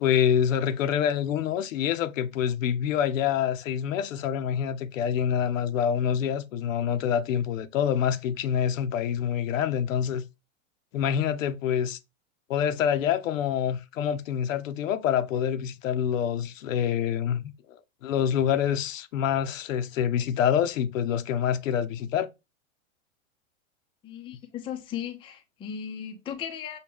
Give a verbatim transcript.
pues, recorrer algunos, y eso que, pues, vivió allá seis meses. Ahora imagínate que alguien nada más va unos días, pues no, no te da tiempo de todo, más que China es un país muy grande. Entonces, imagínate, pues, poder estar allá, cómo, cómo optimizar tu tiempo para poder visitar los, eh, los lugares más, este, visitados y pues los que más quieras visitar. Sí, eso sí. ¿Y tú querías